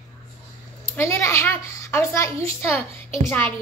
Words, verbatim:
And then I had, I was not used to anxiety.